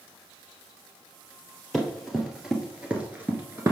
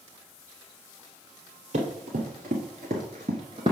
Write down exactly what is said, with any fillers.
(no speech)